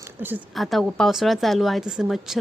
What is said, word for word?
तसेच आता पावसाळा चालू आहे तसे मच्छर